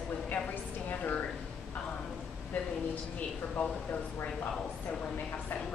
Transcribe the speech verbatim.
with every standard um, that they need to meet for both of those grade levels. So when they have second